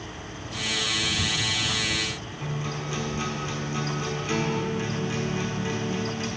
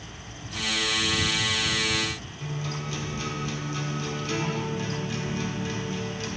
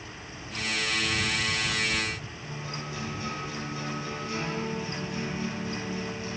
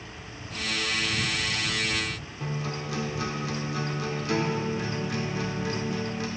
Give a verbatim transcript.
(no speech)